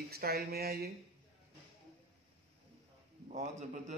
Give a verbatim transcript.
Style में है ये, बहुत जबरदस्त।